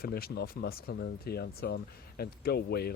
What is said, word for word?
definition of masculinity and so on, and go away.